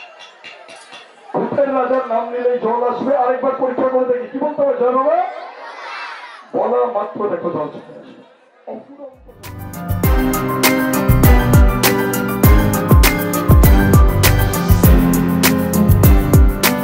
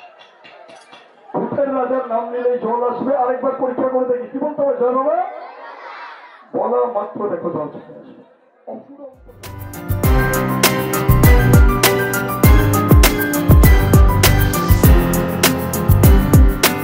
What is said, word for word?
ভূপেন রাজার নাম নিলেই জল আসবে। আরেকবার পরীক্ষা করে দেখি কি বলতে হবে জয় বাবা, বলা মাত্র দেখো জল চলে আসবে।